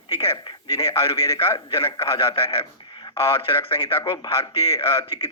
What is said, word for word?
ठीक है, जिन्हें आयुर्वेद का जनक कहा जाता है। और चरक संहिता को भारतीय चिकित्सा